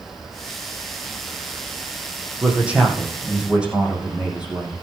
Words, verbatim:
was the chapel into which Otto had made his way.